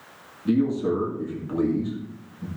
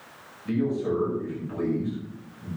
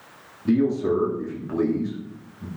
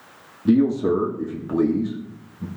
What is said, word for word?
Deal, sir, if you please.